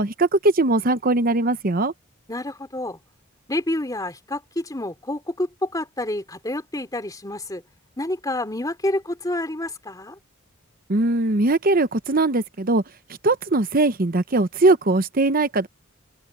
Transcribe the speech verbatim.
比較記事も参考になりますよ。なるほど。レビューや比較記事も広告っぽかったり偏っていたりします。何か見分けるコツはありますか？うーん見分けるコツなんですけど、一つの製品だけを強く推していないか